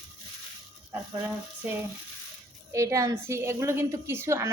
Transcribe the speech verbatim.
তারপরে হচ্ছে এটা আনছি, এগুলো কিন্তু কিছু আনা